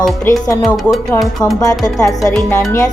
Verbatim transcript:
ઓપરેશનો ગોઠણ, ખંભા તથા શરીરના અન્ય